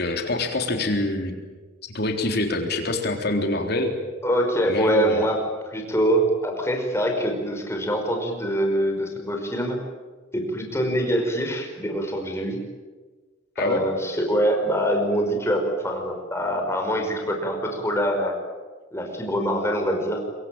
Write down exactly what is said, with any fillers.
Euh, je pense, je pense que tu, tu pourrais kiffer. T'as- Je sais pas si t'es un fan de Marvel, Ok, mais ouais, euh, moi plutôt. Après, c'est vrai que de ce que j'ai entendu de, de ce nouveau film, c'est plutôt négatif, les retours que j'ai eus. ah ouais? Euh, je sais- ouais, bah, ils m'ont dit que, enfin, bah, apparemment, ils exploitaient un peu trop la, la fibre Marvel, on va dire.